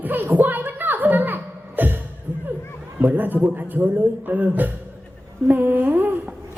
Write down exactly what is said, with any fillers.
ให้ควายมันนอกเท่านั้นแหละเหมือนราชบุตรอัญเชิญเลยเออแหม